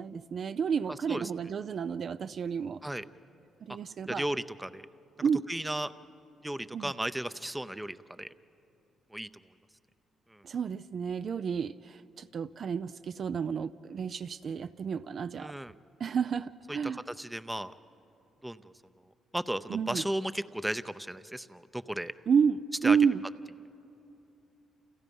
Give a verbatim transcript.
ないですね。料理もあ、彼の方がそうですね。上手なので、私よりも。はい。あ、あれですけど、じゃ、まあ料理とかで、なんかうん。得意な料理とか、うん。ま、相手が好きそうな料理とかでもいいと思いますね。うん。そうですね、料理、ちょっと彼の好きそうなものを練習してやってみようかな、じゃあ。うん。そういった形で、まあ、どんどんその、あとはその場うん。所も結構大事かもしれないですね。その、どこでうん、してあげるかっうん。ていう。